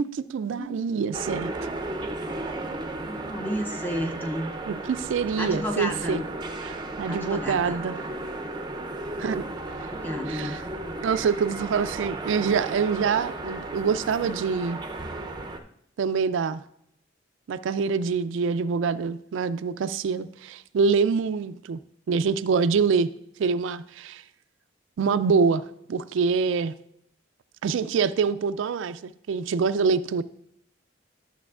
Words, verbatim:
O que tu daria certo? Daria certo. O que seria? Advogada. Sem ser advogada. Advogada. Nossa, quando você fala assim, eu já, eu já eu gostava de também da, da carreira de, de advogada na advocacia. Ler muito. E a gente gosta de ler. Seria uma, uma boa, porque a gente ia ter um ponto a mais, né? Que a gente gosta da leitura.